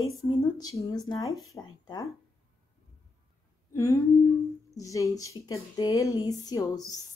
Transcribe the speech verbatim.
três minutinhos na air fry, tá? Hum, gente, fica delicioso.